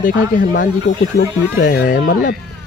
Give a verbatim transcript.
देखा कि हनुमान जी को कुछ लोग पीट रहे हैं, मतलब